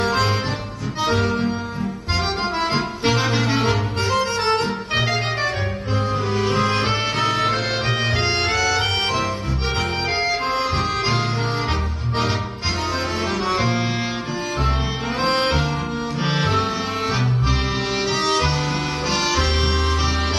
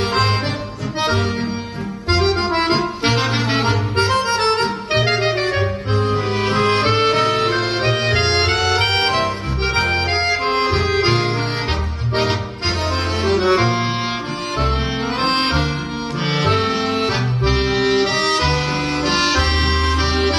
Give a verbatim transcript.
(no speech)